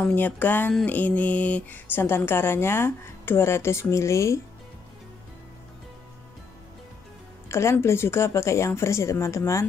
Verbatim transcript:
Menyiapkan ini santan karanya dua ratus mililiter. Kalian boleh juga pakai yang fresh ya teman-teman.